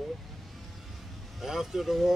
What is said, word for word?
After the war.